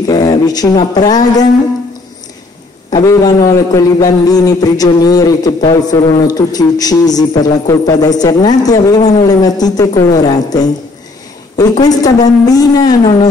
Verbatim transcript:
vicino a Praga, avevano quei bambini prigionieri che poi furono tutti uccisi per la colpa da esternati, avevano le matite colorate, e questa bambina non